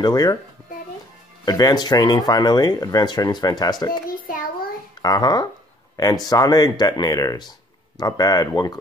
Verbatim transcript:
Chandelier? Daddy? Advanced training, finally. Advanced training's fantastic. Daddy, shower? Uh-huh. And sonic detonators. Not bad. One